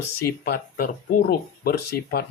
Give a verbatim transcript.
bersifat terpuruk, bersifat